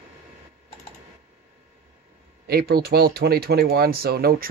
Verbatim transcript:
April twelfth, twenty twenty-one, so no